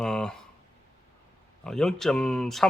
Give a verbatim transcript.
어, 영 점 삼